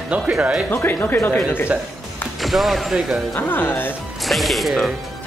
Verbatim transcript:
No crit, right? No crit, no crit, no crit, no crit. Draw trigger. Ah, thank you. Okay.